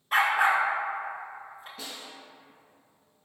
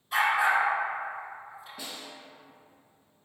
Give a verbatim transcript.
(no speech)